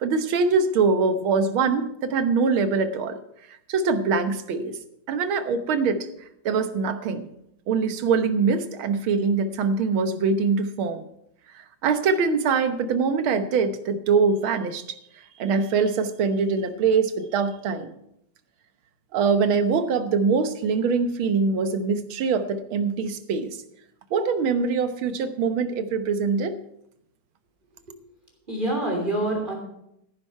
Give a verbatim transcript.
But the stranger's door was one that had no label at all, just a blank space. And when I opened it, there was nothing, only swirling mist and feeling that something was waiting to form. I stepped inside, but the moment I did, the door vanished, and I felt suspended in a place without time. Uh, when I woke up, the most lingering feeling was the mystery of that empty space. What a memory of future moment it represented. Yeah, your